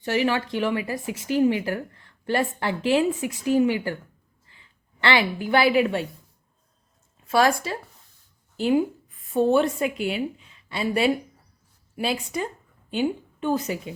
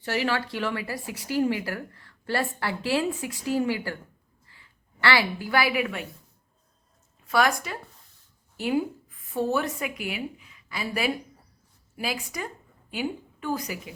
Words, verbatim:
sorry not kilometer, sixteen meter plus again sixteen meter and divided by first in four second and then next in two second.